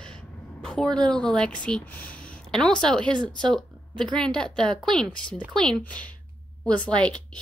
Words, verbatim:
Poor little Alexei. And also, his, so, the grand, the queen, excuse me, the queen was like,